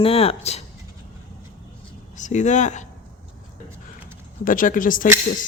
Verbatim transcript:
snapped. See that? I bet you I could just take this